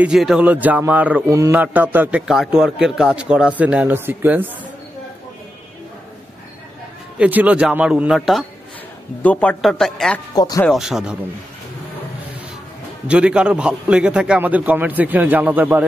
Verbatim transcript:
এই যে এটা হলো জামার ওন্নাটা, তো একটা কাটওয়ার্কের কাজ করা আছে, ন্যানো সিকোয়েন্স। এ ছিল জামার ওন্নাটা। দোপাট্টাটা এক কথায় অসাধারণ। যদি কারোর ভালো লেগে থাকে আমাদের কমেন্ট সেকশনে জানাতে পারে।